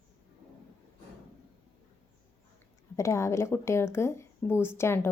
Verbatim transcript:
അപ്പോൾ രാവിലെ കുട്ടികൾക്ക് ബൂസ്റ്റാണ് കേട്ടോ